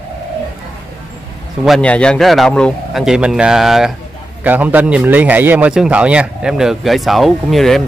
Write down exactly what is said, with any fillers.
xung quanh nhà dân rất là đông luôn. Anh chị mình à, cần thông tin thì mình liên hệ với em ở số điện thoại nha, để em được gửi sổ cũng như để em